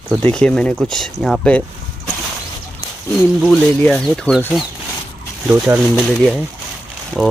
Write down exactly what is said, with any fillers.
तो देखिए मैंने कुछ यहाँ पे नींबू ले लिया है, थोड़ा सा दो चार नींबू ले लिया है।